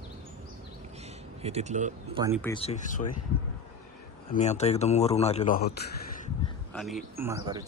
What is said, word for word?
हे तिथलं पाणी प्यायची सोय. आम्ही आता एकदम वरून आलेलो आहोत आणि महागारी